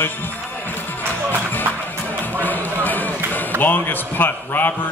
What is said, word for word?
Longest putt, Robert.